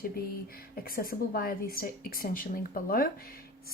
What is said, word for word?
to be accessible via the extension link below.